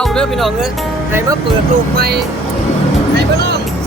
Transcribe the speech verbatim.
เอาเด้อพี่น้องเอ้ยให้มาเปิดลูกใหม่ให้มาลอง